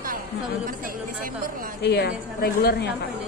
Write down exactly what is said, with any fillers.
Sebelum Desember lah. Iya, regulernya Pak.